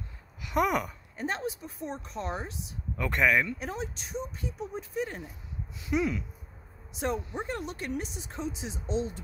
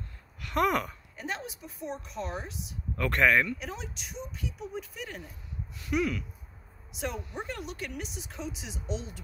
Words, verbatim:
Huh. And that was before cars. Okay. And only two people would fit in it. Hmm. So we're going to look at Missus Coates' old